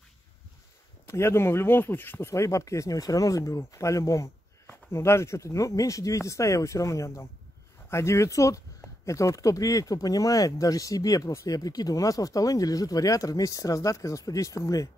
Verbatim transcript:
Я думаю, в любом случае, что свои бабки я с него все равно заберу. По-любому. Ну, даже что-то, ну, меньше девятисот я его все равно не отдам. А девятьсот, это вот кто приедет, кто понимает, даже себе просто я прикидываю. У нас в Автоленде лежит вариатор вместе с раздаткой за сто десять рублей.